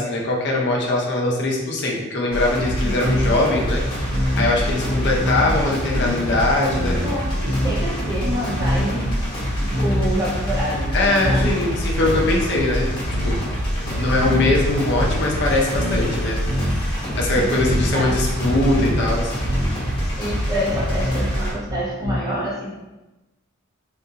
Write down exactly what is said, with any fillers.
né, qual que era o mote relacionado aos três por cento, porque eu lembrava disso que eles eram jovens, né? Aí eu acho que eles completavam uma determinada idade, né? É, sim, sim, foi o que eu pensei, né? Tipo, não é o mesmo mote, mas parece bastante, né? Essa coisa de ser uma disputa e tal. E essa festa é uma festa maior, assim?